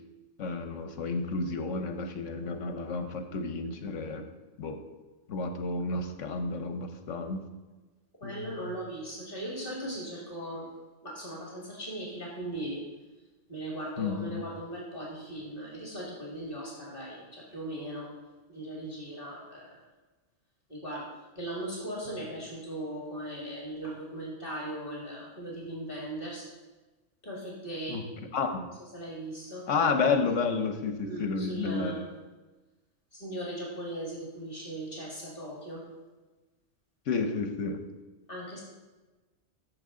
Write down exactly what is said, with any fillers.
eh, non lo so, inclusione, alla fine mi av- l'avevano fatto vincere, boh, ho trovato uno scandalo abbastanza. Quello non l'ho visto, cioè io di solito sì cerco, ma sono abbastanza cinefila, quindi me ne guardo, me ne Mm. guardo un bel po' di film e di solito quelli degli Oscar, dai, cioè più o meno, gira e rigira, eh, li guardo. Dell'anno scorso mi è piaciuto come miglior documentario il- quello di Wim Wenders, Perfect Day, Ok. Ah, non so se l'hai visto, ah, bello, bello, sì, sì, sì, mm, l'ho vi- sul eh, bellissimo. signore giapponese che pulisce i cessi a Tokyo. Sì, sì, sì. Anche